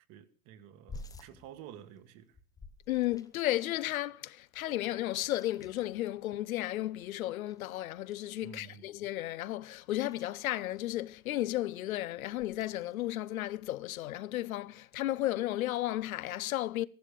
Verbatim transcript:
属于那个是操作的游戏。嗯，对，就是它，它里面有那种设定，比如说你可以用弓箭啊，用匕首，用刀，然后就是去砍嗯那些人。然后我觉得它比较吓人的，就是因为你只有一个人，然后你在整个路上在那里走的时候，然后对方他们会有那种瞭望塔呀、哨兵。